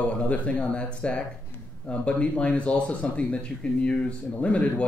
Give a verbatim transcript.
another thing on that stack. Um, but Neatline is also something that you can use in a limited way.